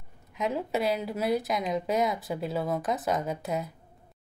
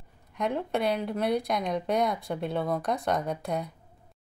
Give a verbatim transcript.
Hello friend, मेरे channel पे आप सभी लोगों का स्वागत है।